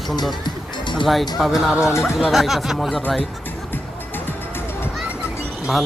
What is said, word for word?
সুন্দর রাইড পাবেন, আরও অনেকগুলো রাইড আছে, মজার রাইড।